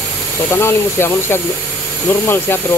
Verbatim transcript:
So tanaw nimo siya, mo siya normal siya pero